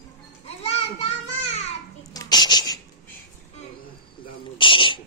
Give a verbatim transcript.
Dá a mão.